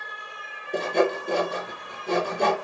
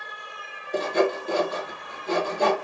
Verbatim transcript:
(no speech)